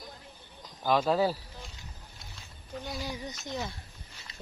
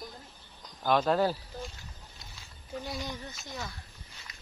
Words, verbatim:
Oh, Tadel. Ito na na Rosie, oh.